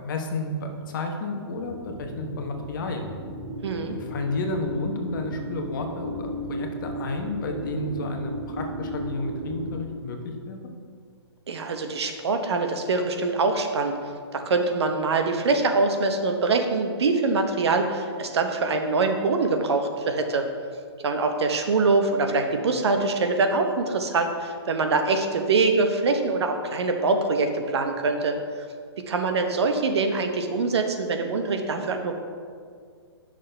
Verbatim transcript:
Messen beim Zeichnen oder Berechnen von Materialien. Mhm. Fallen dir denn rund um deine Schule Orte oder Projekte ein, bei denen so ein praktischer Geometrieunterricht möglich wäre? Ja, also die Sporthalle, das wäre bestimmt auch spannend. Da könnte man mal die Fläche ausmessen und berechnen, wie viel Material es dann für einen neuen Boden gebraucht hätte. Ja, und auch der Schulhof oder vielleicht die Bushaltestelle wären auch interessant, wenn man da echte Wege, Flächen oder auch kleine Bauprojekte planen könnte. Wie kann man denn solche Ideen eigentlich umsetzen, wenn im Unterricht dafür nur